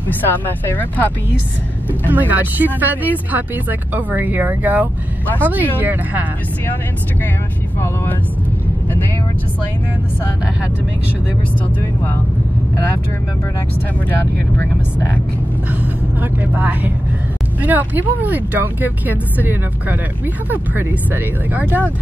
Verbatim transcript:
We saw my favorite puppies. Oh my god, she fed these puppies like over a year ago. Last Probably June, a year and a half. You see on Instagram if you follow us. And they were just laying there in the sun. I had to make sure they were still doing well. And I have to remember next time we're down here to bring them a snack. Okay, bye. I know, people really don't give Kansas City enough credit. We have a pretty city. Like, our downtown